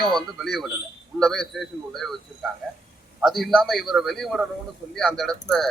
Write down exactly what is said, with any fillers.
வந்து வெளியே விடலை, உள்ளவே ஸ்டேஷன் உள்ளவே வச்சிருக்காங்க. அது இல்லாம இவரை வெளியே விடணும்னு சொல்லி அந்த இடத்துல